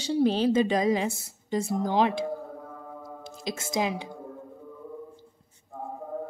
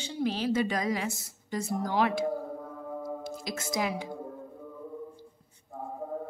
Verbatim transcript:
में the dullness does not extend